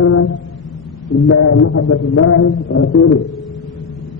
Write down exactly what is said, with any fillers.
إلا محبة الله ورسوله